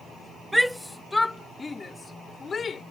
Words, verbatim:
Mister Penis, please.